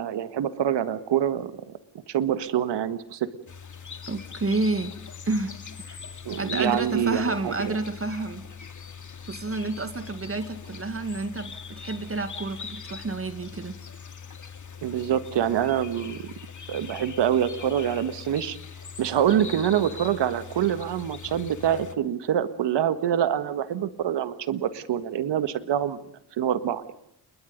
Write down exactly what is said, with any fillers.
يعني بحب اتفرج على كوره، ماتشات برشلونه يعني سبيسيفيك. اوكي. قد- قادرة يعني يعني اتفهم قادرة يعني اتفهم. خصوصا ان انت اصلا كانت بدايتك كلها ان انت بتحب تلعب كورة، كنت بتروح نوادي وكده. بالظبط، يعني انا ب- بحب قوي اتفرج على، بس مش مش هقول لك ان انا بتفرج على كل بقى الماتشات بتاعه الفرق كلها وكده، لا انا بحب اتفرج على ماتشات برشلونه لان انا بشجعهم من ألفين وأربعة يعني.